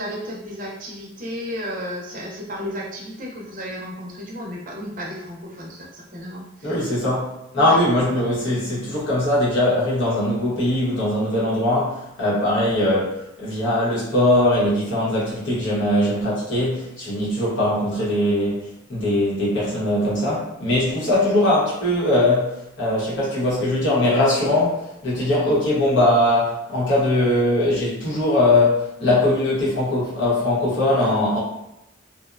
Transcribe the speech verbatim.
Vous avez peut-être des activités, euh, c'est par les activités que vous allez rencontrer du monde, mais pas, oui, pas des francophones, certainement. Oui, c'est ça. Non, oui, moi, c'est toujours comme ça. Dès que j'arrive dans un nouveau pays ou dans un nouvel endroit, euh, pareil, euh, via le sport et les différentes activités que j'aime pratiquer, je finis toujours par rencontrer des, des, des personnes comme ça. Mais je trouve ça toujours un petit peu, euh, euh, je sais pas si tu vois ce que je veux dire, mais rassurant de te dire, ok, bon, bah, en cas de. J'ai toujours euh, la communauté franco, euh, francophone en, en